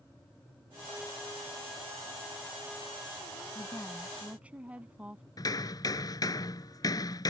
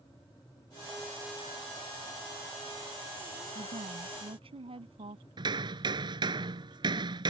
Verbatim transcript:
Again, let your head fall forward.